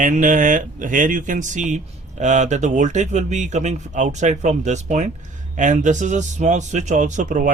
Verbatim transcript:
and uh, here you can see uh, that the voltage will be coming outside from this point, and this is a small switch also provided